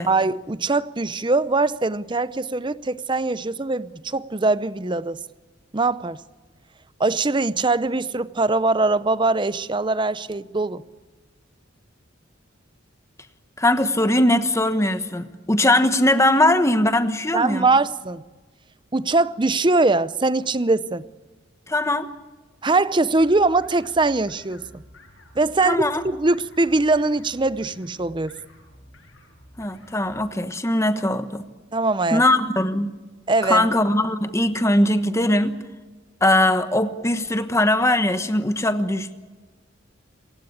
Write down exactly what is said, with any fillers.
Ay uçak düşüyor. Varsayalım ki herkes ölüyor. Tek sen yaşıyorsun ve çok güzel bir villadasın. Ne yaparsın? Aşırı içeride bir sürü para var, araba var, eşyalar her şey dolu. Kanka soruyu net sormuyorsun. Uçağın içinde ben var mıyım? Ben düşüyor Sen muyum? varsın. Uçak düşüyor ya, sen içindesin. Tamam. Herkes ölüyor ama tek sen yaşıyorsun. Ve sen de Tamam. çok lüks bir villanın içine düşmüş oluyorsun. Ha, tamam okey. Şimdi net oldu. Tamam Ne hayat. yaparım? Evet. Kanka vallahi ilk önce giderim. Ee, o bir sürü para var ya. Şimdi uçak düş